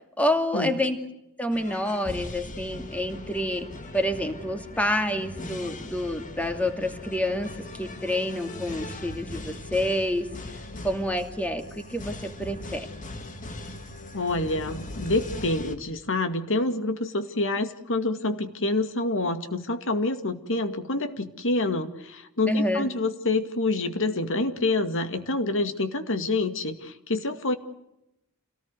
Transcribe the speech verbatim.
Ou Hum. eventos que são menores, assim, entre, por exemplo, os pais do do das outras crianças que treinam com os filhos de vocês, como é que é? O que que você prefere? Olha, depende, sabe. Tem uns grupos sociais que quando são pequenos são ótimos, só que ao mesmo tempo, quando é pequeno, não tem para Aham. onde você fugir. Por exemplo, a empresa é tão grande, tem tanta gente, que se eu for